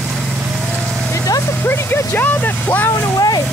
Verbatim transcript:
It does a pretty good job at plowing away.